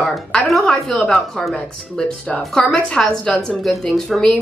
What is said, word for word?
I don't know how I feel about Carmex lip stuff. Carmex has done some good things for me,